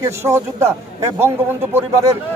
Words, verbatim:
সহযোদ্ধা বঙ্গবন্ধু পরিবারের